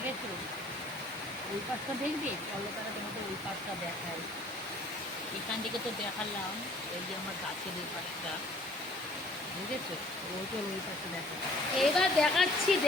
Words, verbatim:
দেখো ওই পাশটা দেখবে, চলো তারা তোমাকে ওই পাশটা দেখায়। এখান থেকে তো দেখালাম, এই যে আমার গাছের ওই পাশটা, বুঝেছো? ওইটা ওই পাশটা দেখা, এবার দেখাচ্ছি।